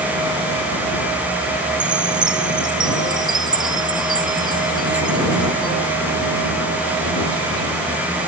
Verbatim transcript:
(no speech)